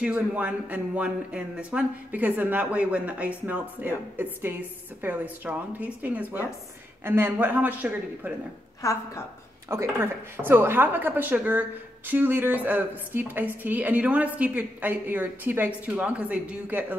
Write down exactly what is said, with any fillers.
two in one and one in this one, because then that way when the ice melts, yeah. it, it stays fairly strong tasting as well. Yes. And then what? How much sugar did you put in there? Half a cup. Okay, perfect. So half a cup of sugar, two liters of steeped iced tea, and you don't want to steep your your tea bags too long because they do get a